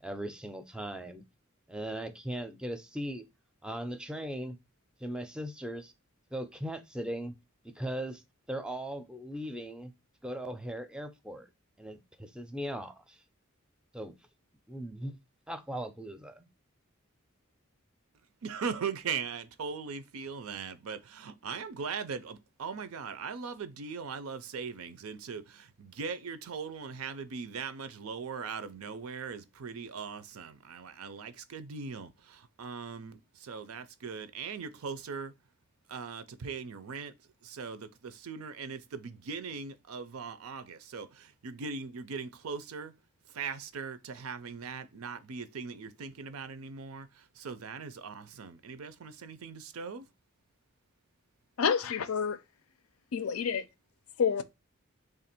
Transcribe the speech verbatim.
every single time. And then I can't get a seat on the train to my sister's to go cat sitting because they're all leaving to go to O'Hare Airport. And it pisses me off. So, fuck Lollapalooza. Okay, I totally feel that, but I am glad that, oh my god, I love a deal, I love savings, and to get your total and have it be that much lower out of nowhere is pretty awesome. I, I like a deal. Um, so that's good, and you're closer uh, to paying your rent, so the the sooner, and it's the beginning of uh, August, so you're getting you're getting closer, faster to having that not be a thing that you're thinking about anymore. So that is awesome. Anybody else want to say anything to Stove? I'm super elated for